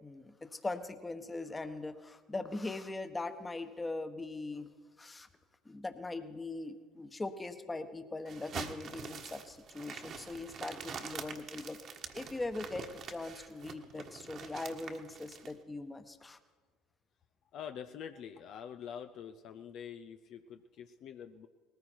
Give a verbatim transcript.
mm, its consequences and uh, the behavior that might uh, be that might be showcased by people in the community in such situations. So yes, that would be a wonderful book. If you ever get the chance to read that story, I would insist that you must. Oh, definitely. I would love to someday if you could give me the book.